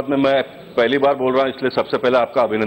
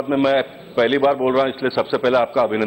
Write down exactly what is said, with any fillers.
में मैं पहली बार बोल रहा हूं, इसलिए सबसे पहले आपका अभिनंदन।